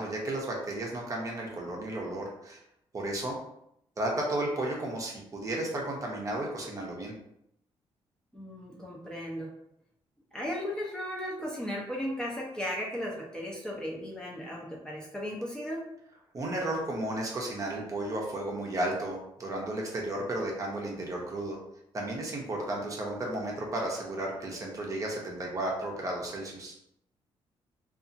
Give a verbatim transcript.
ya que las bacterias no cambian el color ni el olor. Por eso, trata todo el pollo como si pudiera estar contaminado y cocínalo bien. Mm, comprendo. ¿Hay algún error al cocinar pollo en casa que haga que las bacterias sobrevivan aunque parezca bien cocido? Un error común es cocinar el pollo a fuego muy alto, dorando el exterior pero dejando el interior crudo. También es importante usar un termómetro para asegurar que el centro llegue a setenta y cuatro grados Celsius.